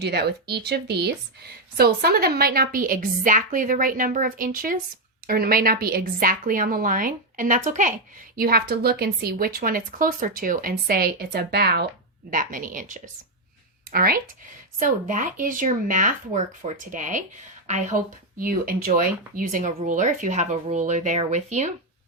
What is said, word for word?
do that with each of these. So some of them might not be exactly the right number of inches, or it might not be exactly on the line, and that's okay. You have to look and see which one it's closer to and say it's about that many inches. All right, so that is your math work for today. I hope you enjoy using a ruler if you have a ruler there with you.